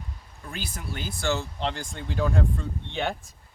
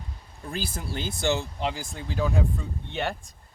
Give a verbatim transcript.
recently, so obviously we don't have fruit yet.